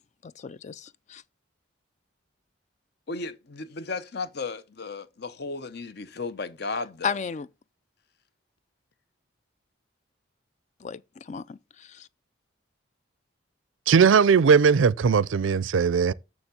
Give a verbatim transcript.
That's what it is. Well, yeah, th- but that's not the, the, the hole that needs to be filled by God, though. I mean, like, come on. Do you know how many women have come up to me and say they